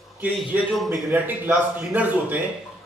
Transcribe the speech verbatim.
कि ये जो मैग्नेटिक ग्लास क्लीनर्स होते हैं